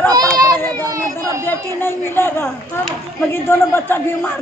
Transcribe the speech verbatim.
रहेगा, न बेटी नहीं मिलेगा, मगर दोनों बच्चा बीमार